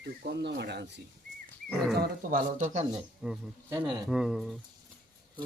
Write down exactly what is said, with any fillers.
একটু কম দাম আনছি, তো ভালো দোকান নেই, তাই না?